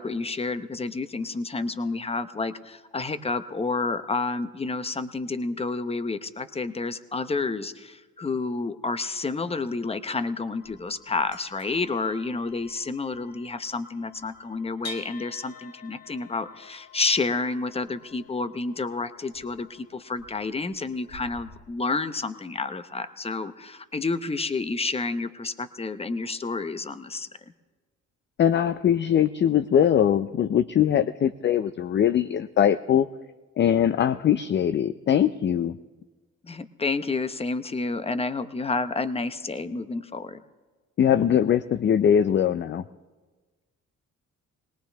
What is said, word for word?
what you shared because I do think sometimes when we have like a hiccup or um, you know something didn't go the way we expected, there's others who are similarly like kind of going through those paths, right? Or you know they similarly have something that's not going their way, and there's something connecting about sharing with other people or being directed to other people for guidance, and you kind of learn something out of that. So I do appreciate you sharing your perspective and your stories on this today. And I appreciate you as well. What what you had to say today was really insightful, and I appreciate it. Thank you. Thank you. Same to you. And I hope you have a nice day moving forward. You have a good rest of your day as well now.